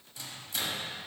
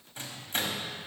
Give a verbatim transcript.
(no speech)